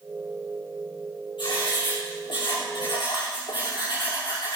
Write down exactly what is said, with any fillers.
(no speech)